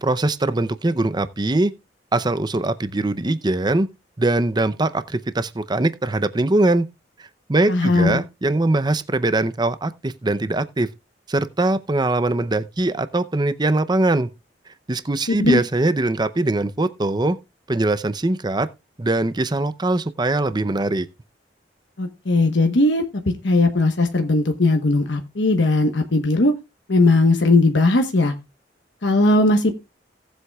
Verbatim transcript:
Proses terbentuknya gunung api, asal-usul api biru di Ijen, dan dampak aktivitas vulkanik terhadap lingkungan. Banyak Paham. juga yang membahas perbedaan kawah aktif dan tidak aktif, serta pengalaman mendaki atau penelitian lapangan. Diskusi Mhm. biasanya dilengkapi dengan foto, penjelasan singkat, dan kisah lokal supaya lebih menarik. Oke, jadi topik kayak proses terbentuknya gunung api dan api biru memang sering dibahas ya. Kalau masih